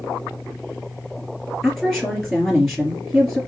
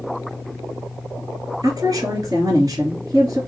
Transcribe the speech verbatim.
After a short examination, he observed